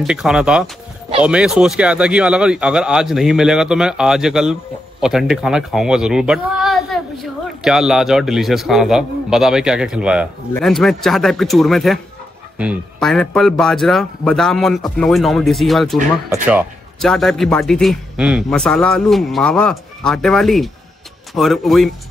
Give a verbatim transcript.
खाना था और मैं सोच के आया था कि अगर अगर आज नहीं मिलेगा तो मैं आज या कल ऑथेंटिक खाना खाऊंगा जरूर। बट क्या लाजवाब डिलीशियस खाना था। बता भाई क्या क्या खिलवाया। लंच में चार टाइप के चूरमे थे, पाइनएप्पल, बाजरा, बादाम और अपना वही नॉर्मल देसी वाला चूरमा। अच्छा। चार टाइप की बाटी थी, मसाला आलू, मावा, आटे वाली और वही